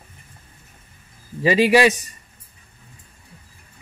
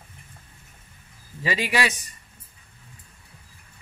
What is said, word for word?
Jadi guys,